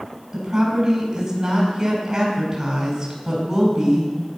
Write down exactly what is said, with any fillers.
The property is not yet advertised, but will be